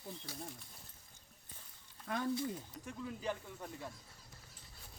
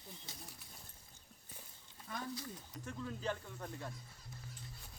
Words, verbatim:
ቆምጥለና አንዴ ትግሉ እንዲያልቅ እንፈልጋለን።